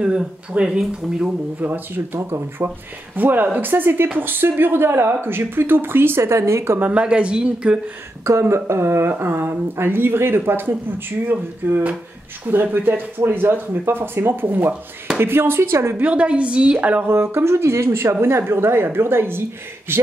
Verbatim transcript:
Euh, pour Erin, pour Milo, bon on verra si j'ai le temps encore une fois. Voilà, donc ça c'était pour ce Burda là que j'ai plutôt pris cette année comme un magazine que comme euh, un, un livret de patron couture que je coudrais peut-être pour les autres mais pas forcément pour moi. Et puis ensuite il y a le Burda Easy. Alors euh, comme je vous disais, je me suis abonnée à Burda et à Burda Easy.